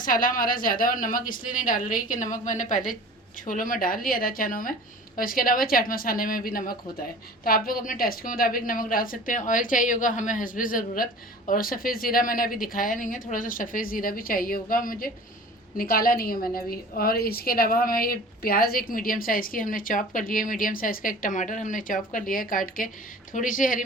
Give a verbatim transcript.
मसाला हमारा ज़्यादा और नमक इसलिए नहीं डाल रही कि नमक मैंने पहले छोलों में डाल लिया था, चनों में, और इसके अलावा चाट मसाले में भी नमक होता है। तो आप लोग अपने टेस्ट के मुताबिक नमक डाल सकते हैं। ऑयल चाहिए होगा हमें हस्बे ज़रूरत, और सफ़ेद ज़ीरा मैंने अभी दिखाया नहीं है, थोड़ा सा सफ़ेद ज़ीरा भी चाहिए होगा, मुझे निकाला नहीं है मैंने अभी। और इसके अलावा हमें ये प्याज एक मीडियम साइज़ की हमने चॉप कर लिया है, मीडियम साइज़ का एक टमाटर हमने चॉप कर लिया है काट के, थोड़ी सी हरी